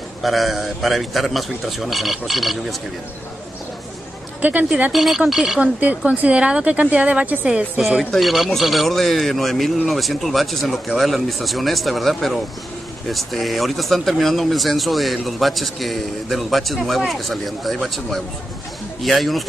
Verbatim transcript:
para, para evitar más filtraciones en las próximas lluvias que vienen. ¿Qué cantidad tiene considerado, qué cantidad de baches se...? se... Pues ahorita llevamos alrededor de nueve mil novecientos baches en lo que va de la administración esta, ¿verdad? Pero este, ahorita están terminando un censo de los baches que de los baches nuevos que salían, hay baches nuevos. Y hay unos que